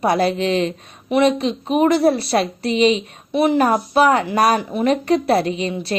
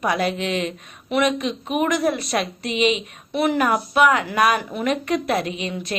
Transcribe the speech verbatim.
பழகு. உனக்கு கூடுதல் சக்தியை உன் அப்பா நான் உனக்கு தருகின்றேன்.